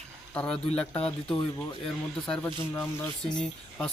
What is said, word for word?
তারা দুই লাখ টাকা দিতে হইব। এর মধ্যে চার পাঁচজন আমরা চিনি বা